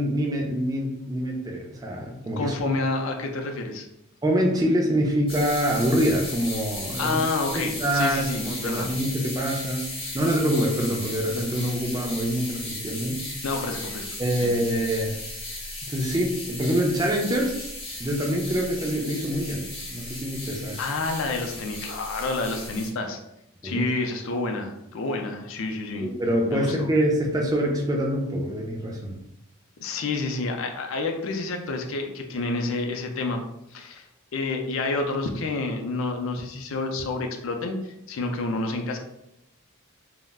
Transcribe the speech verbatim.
Ni me, ni, ni me enteré, o sea, como que ¿Con fome a, a qué te refieres? fome en Chile significa aburrida, como Ah, ok. Sí, sí, está, sí, como que verdad. "Mm, ¿qué te pasa?". No, no te preocupes, perdón, porque de repente uno ocupa modismos que no se entienden. No, fresco, fresco. Eh, entonces sí, por ejemplo, el Challengers, yo también creo que se le hizo muy bien. No sé si viste esa. Ah, la de los tenis, claro, la de los tenistas. Sí, Sí, esa estuvo buena, estuvo buena. Sí, sí, sí. pero Me puede ser gustó. que se está sobreexplotando un poco, tenéis razón. Sí, sí, sí. Hay, hay actrices y actores que, que tienen ese, ese tema. Eh, y hay otros que no, no sé si se sobreexploten, sino que uno los encasilla